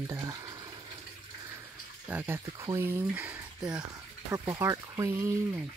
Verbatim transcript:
And uh, so I got the queen, the Purple Heart Queen, and